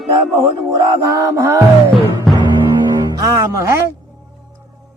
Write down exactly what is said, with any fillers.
बहुत बुरा काम है। आम है